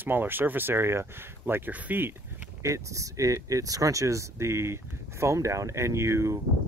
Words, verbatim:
smaller surface area like your feet, it's it, it scrunches the foam down and you